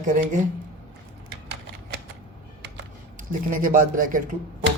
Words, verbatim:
करेंगे, लिखने के बाद ब्रैकेट